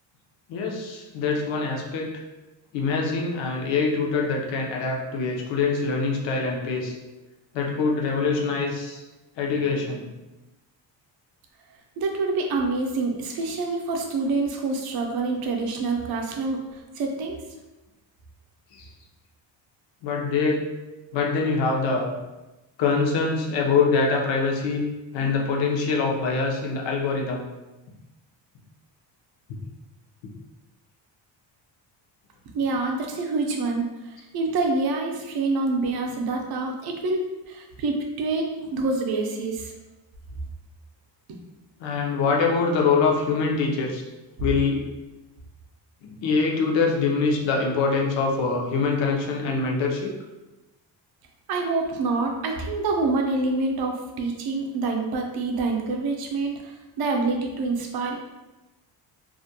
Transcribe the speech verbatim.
Yes, that's one aspect. Imagine an A I tutor that can adapt to a student's learning style and pace. That could revolutionize education. That would be amazing, especially for students who struggle in traditional classroom settings. But there, but then you have the concerns about data privacy and the potential of bias in the algorithm. Yeah, that's a huge one. If the A I is trained on biased data, it will perpetuate those biases. And what about the role of human teachers? Will A I tutors diminish the importance of uh, human connection and mentorship? I hope not. I think the human element of teaching, the empathy, the encouragement, the ability to inspire,